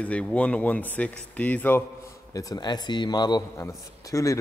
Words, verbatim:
It's a one one six diesel. It's an S E model and it's two litre